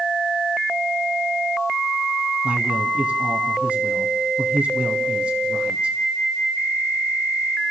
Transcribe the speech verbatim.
My will is all for his will, for his will is right.